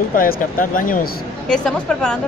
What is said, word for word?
para descartar daños. Estamos preparando